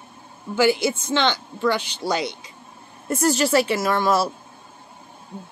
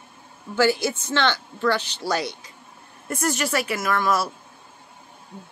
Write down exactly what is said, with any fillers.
but it's not Brush Lake. This is just like a normal